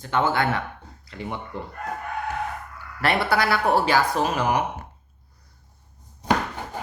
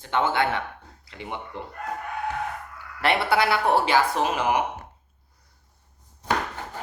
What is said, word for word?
Sa tawag ana, kalimot ko. Naimbutangan ako og yasong, no?